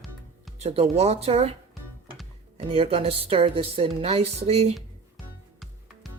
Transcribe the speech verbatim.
to the water, and you're going to stir this in nicely.